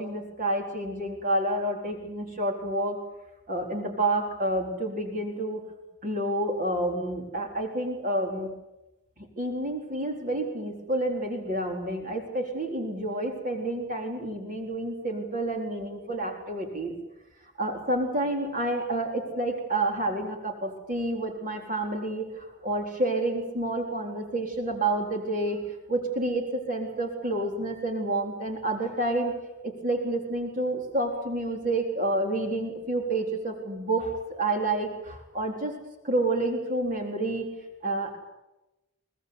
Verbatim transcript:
the sky, changing color, or taking a short walk uh, in the park uh, to begin to glow. Um, I I think um, evening feels very peaceful and very grounding. I especially enjoy spending time evening doing simple and meaningful activities. Uh, sometime I uh, it's like uh, having a cup of tea with my family or sharing small conversation about the day, which creates a sense of closeness and warmth. And other time it's like listening to soft music, uh, reading few pages of books I like, or just scrolling through memory. Uh,